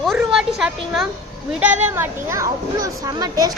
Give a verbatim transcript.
ஒரு வாட்டி சாப்பிட்டீங்கன்னா விடவே மாட்டீங்க, அவ்வளோ செம்ம டேஸ்ட்.